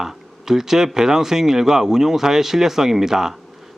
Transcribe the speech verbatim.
둘째, 배당 수익률과 운용사의 신뢰성입니다.